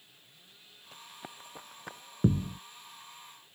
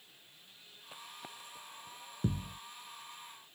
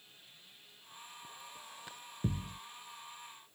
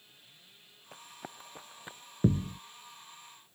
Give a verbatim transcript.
(no speech)